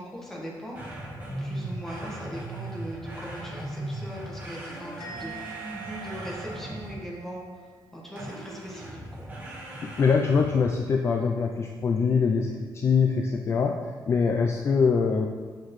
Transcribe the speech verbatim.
En gros, ça dépend, plus ou moins, ça dépend de, de comment tu réceptionnes, parce qu'il y a différents types de, de réception également. Alors, tu vois, c'est très spécifique, quoi. Mais là, tu vois, tu m'as cité par exemple la fiche produit, le descriptif, et cetera. Mais est-ce que